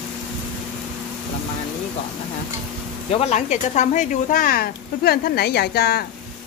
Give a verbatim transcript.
ประมาณนี้ก่อนนะคะเดี๋ยววันหลังเกดจะทำให้ดูถ้าเพื่อนๆท่านไหนอยากจะ